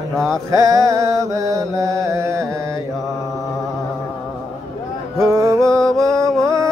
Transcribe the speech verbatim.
Rachel Leah.